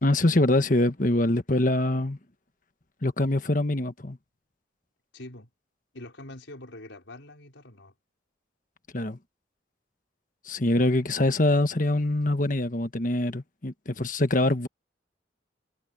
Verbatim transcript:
Ah, eso sí, verdad, sí, de- igual después la, los cambios fueron mínimos, pues, Sí, po. Y los cambios han sido por regrabar la guitarra, no. claro. Sí, yo creo que quizás esa sería una buena idea, como tener, eh, esforzarse de grabar